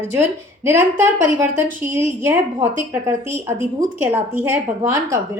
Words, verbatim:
अर्जुन, निरंतर परिवर्तनशील यह भौतिक प्रकृति अधिभूत कहलाती है, भगवान का विरह